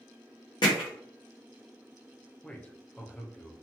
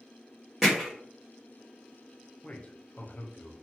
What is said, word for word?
Wait, I'll help you.